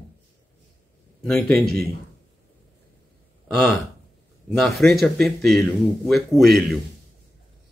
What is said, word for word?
Não entendi. Ah, na frente é pentelho, no cu é coelho.